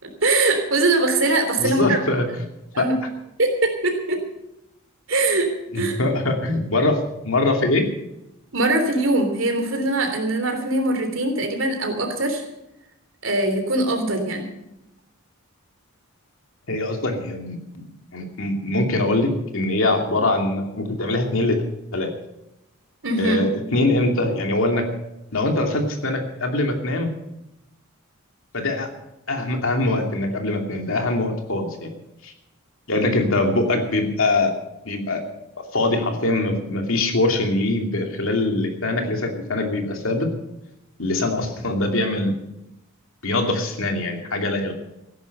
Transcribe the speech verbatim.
بص انا بغسلها بغسلها مره. بالظبط. مرة مرة في ايه؟ مره في اليوم، هي المفروض ان انا ان انا اعرف ان هي مرتين تقريبا او اكتر. آه يكون افضل يعني. هي اصلا يعني م- ممكن اقول لك ان هي عباره عن ممكن تعملها اتنين لتلاته. آه، مهم. اتنين امتى؟ يعني هو انك لو انت غسلت اسنانك قبل ما تنام، فده اهم اهم وقت، انك قبل ما تنام ده اهم وقت خالص يعني. لانك انت بقك بيبقى بيبقى فاضي حرفيا، م- مفيش واشنج ليه خلال لسانك. لسانك لسانك بيبقى ثابت. اللسان اصلا ده بيعمل بينظف السنان، يعني حاجه لا غير.